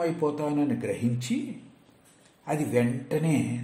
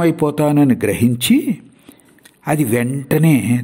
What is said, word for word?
అయిపోతానని గ్రహించి అది వెంటనే